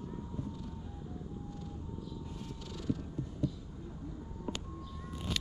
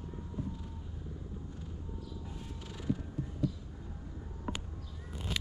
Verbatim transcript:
(no speech)